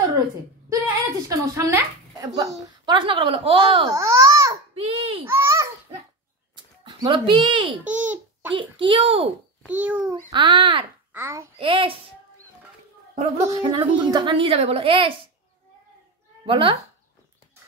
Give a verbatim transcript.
রয়েছে তুই এনেছিস কেন সামনে পড়াশোনা করে বলো ও পি বলো P Q Q R S বলো বলো নাহলে কিন্তু টাকা নিয়ে যাবে বলো এস বলো